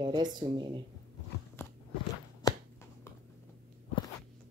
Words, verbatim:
Yeah, that's too many.